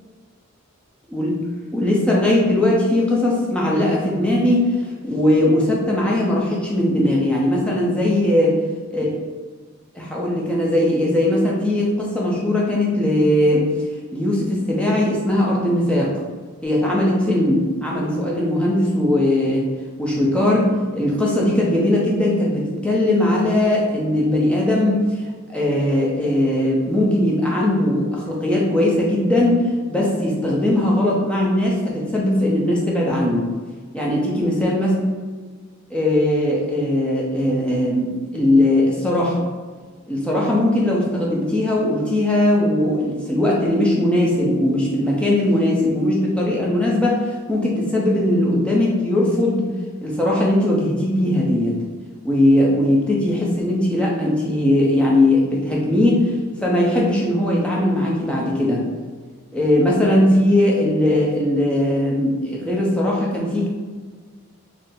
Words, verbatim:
ولسه لغايه دلوقتي في قصص معلقه في دماغي وثابته معايا ما راحتش من دماغي. يعني مثلا زي هقول لك انا زي زي مثلا في قصه مشهوره كانت ليوسف السباعي اسمها ارض النفاق. هي اتعملت فيلم، عمل فؤاد المهندس وشويكار. القصه دي كانت جميله جدا، كانت بتتكلم على ان البني ادم ممكن يبقى عنده اخلاقيات كويسه جدا بس يستخدمها غلط مع الناس فتتسبب في ان الناس تبعد عنه. يعني تيجي مثال مثلا الصراحه الصراحه ممكن لو استخدمتيها وقلتيها في الوقت اللي مش مناسب ومش في المكان المناسب ومش بالطريقه المناسبه ممكن تتسبب ان اللي قدامك يرفض الصراحه اللي انت واجهتيه بيها ديت، ويبتدي يحس ان انت لا انت يعني بتهاجميه فما يحبش ان هو يتعامل معاكي بعد كده. مثلا في غير الصراحه كان في